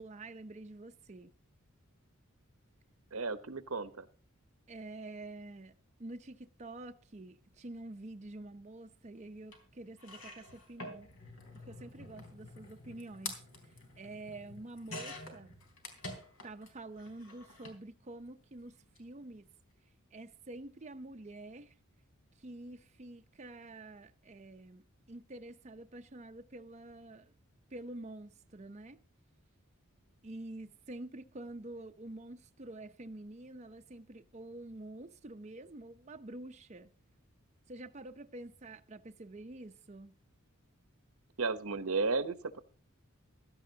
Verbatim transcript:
Lá e lembrei de você. É, o que me conta? É, no TikTok tinha um vídeo de uma moça e aí eu queria saber qual que é a sua opinião, porque eu sempre gosto das suas opiniões. É, uma moça estava falando sobre como que nos filmes é sempre a mulher que fica é, interessada, apaixonada pela, pelo monstro, né? E sempre quando o monstro é feminino, ela é sempre ou um monstro mesmo ou uma bruxa. Você já parou para pensar, para perceber isso? Que as mulheres se